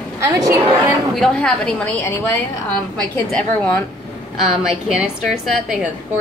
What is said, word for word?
I'm a cheap woman. We don't have any money anyway. Um, if my kids ever want um, my canister set, they have